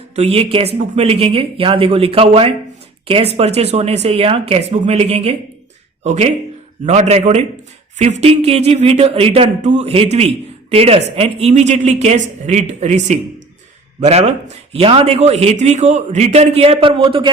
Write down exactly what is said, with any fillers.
तो ये cash book में लिखेंगे। यहाँ देखो लिखा हुआ है कैश परचेस होने से यहाँ कैश बुक में लिखेंगे। Okay, not recorded. Fifteen KG wheat return to Hetvi traders and immediately cash receive. बराबर, यहां देखो हेतवी को रिटर्न किया है पर वो तो क्या